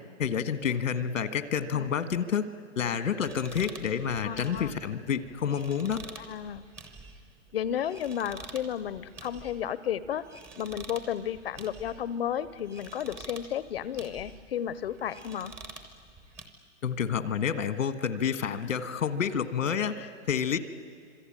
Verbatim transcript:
theo dõi trên truyền hình và các kênh thông báo chính thức là rất là cần thiết để mà tránh vi phạm việc không mong muốn đó. À, vậy nếu như mà khi mà mình không theo dõi kịp á, mà mình vô tình vi phạm luật giao thông mới thì mình có được xem xét giảm nhẹ khi mà xử phạt không ạ? Trong trường hợp mà nếu bạn vô tình vi phạm do không biết luật mới á, thì lý